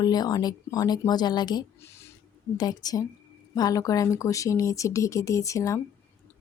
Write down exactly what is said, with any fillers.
করলে অনেক অনেক মজা লাগে। দেখছেন ভালো করে আমি কষিয়ে নিয়েছি, ঢেকে দিয়েছিলাম।